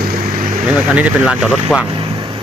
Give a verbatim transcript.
นี่อันนี้จะเป็นลานจอดรถกว้าง